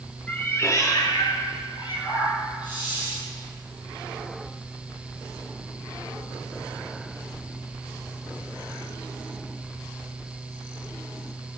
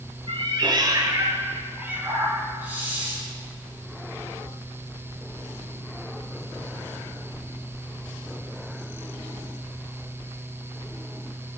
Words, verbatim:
(no speech)